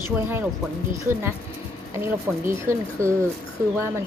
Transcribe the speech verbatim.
ช่วยให้เราผลดีขึ้นนะอันนี้เราผลดีขึ้นคือคือว่ามัน